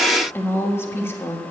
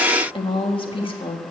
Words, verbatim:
and all is peaceful.